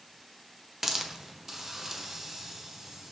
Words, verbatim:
(no speech)